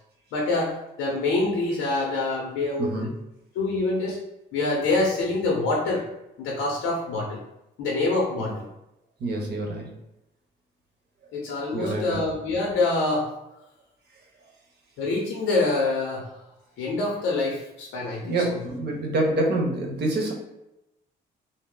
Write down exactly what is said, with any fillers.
But uh, the main reason, uh, the we are- Mhm. true event is we are they are selling the water in the cost of bottle in the name of bottle. Yes, you're right. It's You're almost right, brother. uh, we are uh, reaching the end of the lifespan. I think Yeah, so. but de- definitely. This is